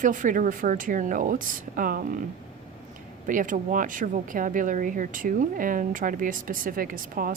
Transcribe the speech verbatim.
feel free to refer to your notes. Um, but you have to watch your vocabulary here too and try to be as specific as possible.